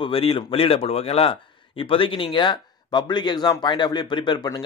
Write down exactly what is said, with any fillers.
வெளியிடும் வெளியிடப்படும். ஓகேங்களா? இப்போதைக்கு நீங்கள் public exam point of view prepare பண்ணுங்கள்.